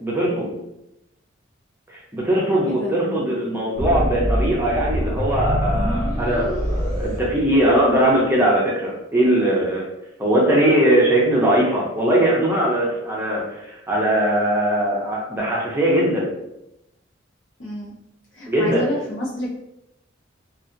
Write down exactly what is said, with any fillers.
بترفض بترفض وبترفض الموضوع بطريقه يعني اللي هو آه انا انت في ايه، انا اقدر اعمل كده على فكره، ايه ال- هو انت ليه شايفني ضعيفه؟ والله بياخدوها على على على ع- بحساسيه جدا مم. وعايزه اقول جدا. لك في مصر